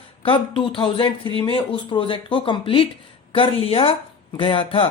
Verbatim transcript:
कब दो हज़ार तीन में उस प्रोजेक्ट को कंप्लीट कर लिया गया था।